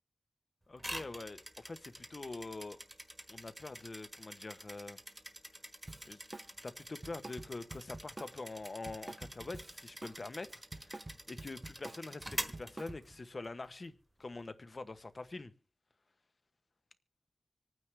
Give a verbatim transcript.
Ok, ouais. En fait, c'est plutôt. euh, On a peur de. Comment dire. euh, T'as plutôt peur de que, que ça parte un peu en, en, en cacahuète, si je peux me permettre, et que plus personne respecte plus personne et que ce soit l'anarchie, comme on a pu le voir dans certains films.